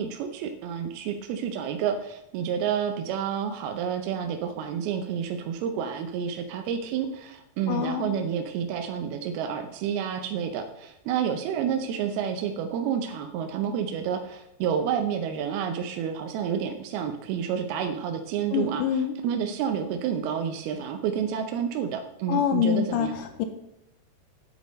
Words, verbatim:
你出去，嗯，去出去找一个你觉得比较好的这样的一个环境，可以是图书馆，可以是咖啡厅，嗯，然后呢，哦，你也可以带上你的这个耳机呀之类的。那有些人呢，其实在这个公共场合，他们会觉得有外面的人啊，就是好像有点像可以说是打引号的监督嗯啊，他嗯。们的效率会更高一些，反而会更加专注的。嗯，哦，你觉得明白。怎么样？